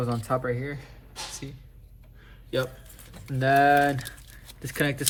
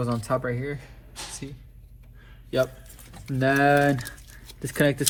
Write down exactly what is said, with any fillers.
goes on top right here. See? Yep. And then disconnect this